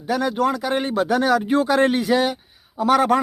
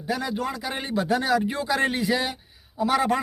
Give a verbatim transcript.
બધાને જોણ કરેલી, બધાને અરજીઓ કરેલી છે. અમારા